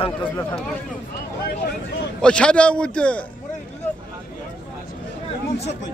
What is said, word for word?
O çana vurdu.